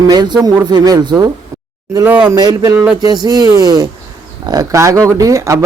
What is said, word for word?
Males మూడు females. ఇందులో male పిల్లలు వచ్చేసి కాకి ఒకటి, అబ్బాయి